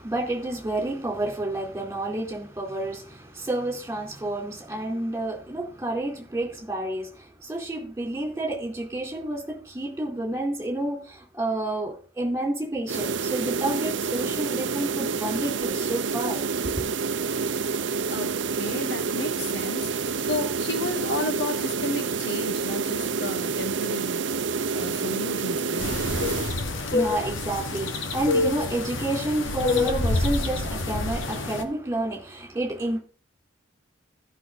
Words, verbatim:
but it is very powerful, like the knowledge empowers, service transforms, and uh, you know courage breaks barriers. So she believed that education was the key to women's you know uh, emancipation. So without it, social reform could only go so far. Okay, that makes sense. So she was all about systemic change, not just uh, temporary uh, solutions, right? Yeah, exactly. And you know, education for her wasn't just academic, academic learning. It